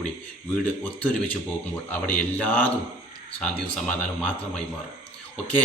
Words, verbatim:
കൂടി വീട് ഒത്തൊരുമിച്ച് പോകുമ്പോൾ അവിടെ എല്ലാതും ശാന്തിയും സമാധാനവും മാത്രമായി മാറും. ഓക്കെ.